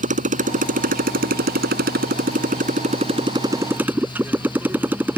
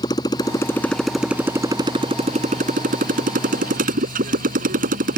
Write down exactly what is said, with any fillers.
(no speech)